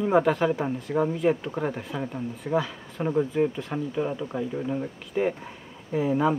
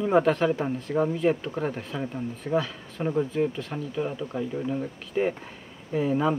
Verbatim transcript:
今出されたんですが、ミジェットから出されたんですが、その後ずっとサニトラとかいろいろ来て、えー、ナンバー